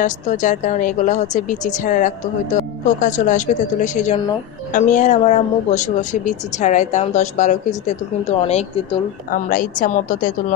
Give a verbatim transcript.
আসতো, যার কারণে এগুলো হচ্ছে বিচি ছাড়া রাখতে হইতো, পোকা চলে আসবে তেঁতুলে। সেই জন্য আমি আর আমার আম্মু বসে বসে বিচি ছাড়াইতাম। দশ বারো কেজি তেঁতুল কিন্তু অনেক তেঁতুল। আমরা ইচ্ছা মতো তেঁতুল